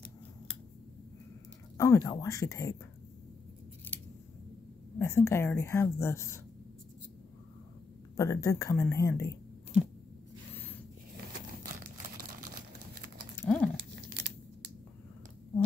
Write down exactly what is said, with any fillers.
Oh, we got washi tape. I think I already have this, but it did come in handy. Oh.